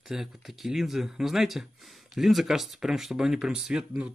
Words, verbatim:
Так, вот такие линзы. Ну, знаете, линзы, кажется, прям, чтобы они прям свет, ну,